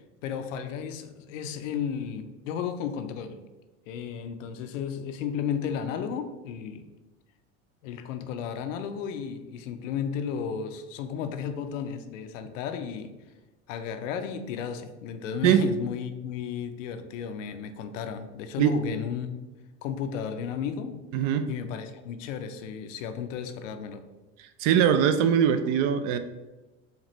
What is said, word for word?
Pero Fall Guys es el... Yo juego con control. Eh, entonces es, es simplemente el análogo, el, el controlador análogo y, y simplemente los... Son como tres botones de saltar y agarrar y tirarse. Entonces me- es Sí, muy, muy divertido, me, me contaron. De hecho lo li- jugué en un computador de un amigo y me ujú. pareció muy chévere. Estoy, estoy a punto de descargármelo. Sí, la verdad está muy divertido. Eh,